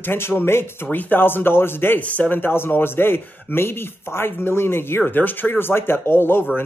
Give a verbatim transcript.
potential to make three thousand dollars a day, seven thousand dollars a day, maybe five million dollars a year. There's traders like that all over. And